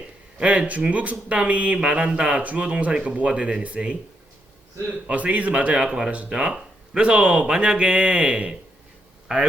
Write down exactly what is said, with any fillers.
네, 중국 속담이 말한다. 주어 동사니까 뭐가 돼야 되니? say? 어, says 맞아요. 아까 말하셨죠? 그래서 만약에